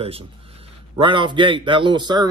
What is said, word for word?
Right off gate, that little service